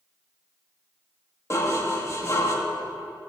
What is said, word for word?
(no speech)